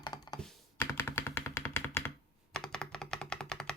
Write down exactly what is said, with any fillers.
(no speech)